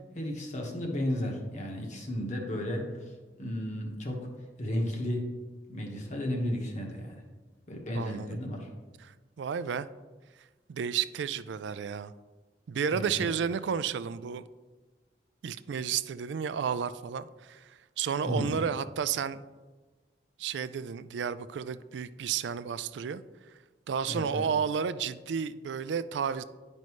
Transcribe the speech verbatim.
Her ikisi de aslında benzer. Yani ikisinin de böyle ım, çok renkli meclisler denebilir ikisine de yani. Böyle benzerlikleri de Anladım. var. Vay be. Değişik tecrübeler ya. Bir ara da Evet, şey evet. üzerine konuşalım bu ilk mecliste dedim ya ağlar falan. Sonra Hı hı. onları hatta sen şey dedin Diyarbakır'da büyük bir isyanı bastırıyor. Daha sonra Evet, o evet. ağalara ciddi böyle taviz